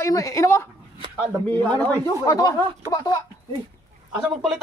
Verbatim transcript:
Inom mo. Ang dami ano. Ay, tuwa, tuwa, tuwa. Asa magpalit?